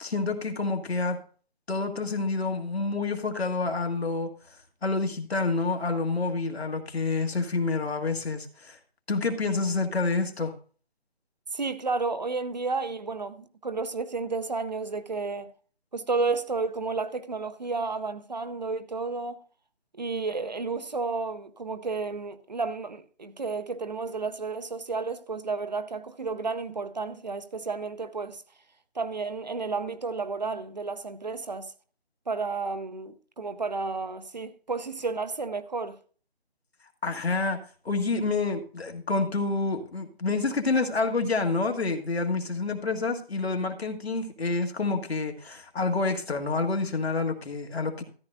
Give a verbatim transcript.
Siento que como que ha todo trascendido muy enfocado a lo, a lo digital, ¿no? A lo móvil, a lo que es efímero a veces. ¿Tú qué piensas acerca de esto? Sí, claro, hoy en día y bueno, con los recientes años de que pues todo esto, como la tecnología avanzando y todo, y el uso como que, mm, la m que que tenemos de las redes sociales, pues la verdad que ha cogido gran importancia, especialmente pues también en el ámbito laboral de las empresas, para, mm, como para, sí, posicionarse mejor. Ajá. Oye, me, con tu, me dices que tienes algo ya, ¿no? De, de administración de empresas y lo de marketing es como que algo extra, ¿no? Algo adicional a lo que, a lo que